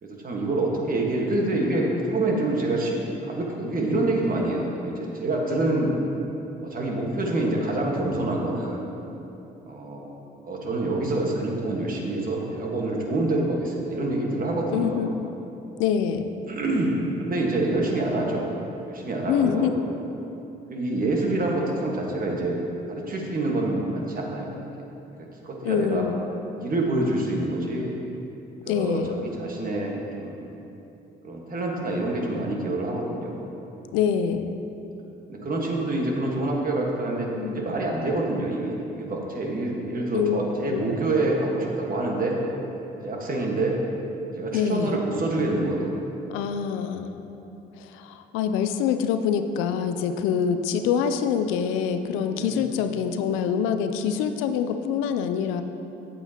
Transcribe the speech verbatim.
그래서 참 이걸 어떻게 얘기해 근데 이게 처음에 좀 제가 실 가볍게 그게 이런 얘기도 많이 해요. 그 이제 제가 들은 어 자기 목표 중에 인제 가장 겸손한 거는 어 "어 저는 여기서 사 년 동안 열심히 해서 대학원을 좋은 데로 가겠습니다." 이런 얘기를 늘 하거든요. 네. 근데 인제 열심히 안 하죠. 열심히 안 음. 하고요. 그리고 이 예술이라는 거 특성 자체가 이제 가르칠 수 있는 거는 많지 않아요 이게. 그러니까 기껏해야 내가 음. 길을 보여줄 수 있는 거지 어 네. 자기 자신의 어떤 그런 탤런트나 이런 게 좀 많이 기여를 하거든요. 네. 근데 그런 친구들이 인제 그런 좋은 학교에 가겠다는데 인제 말이 안 되거든요 이미. 이게 막 제 예를 예를 들어 저 제 모교에 가고 싶다고 하는데 이제 학생인데 제가 추천서를 네. 못 써주게 되는 거거든요. 아. 아 이 말씀을 들어보니까 이제 그 지도하시는 게 그런 기술적인 정말 음악의 기술적인 것뿐만 아니라